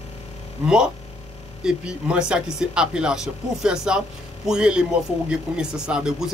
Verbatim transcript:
mort et puis mention qui c'est appellation pour faire ça pour les morts faut que connaître ça de vous